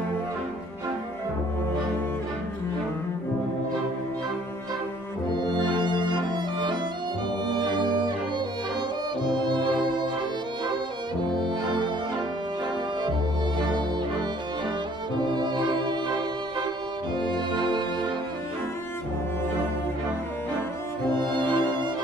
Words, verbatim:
(no speech)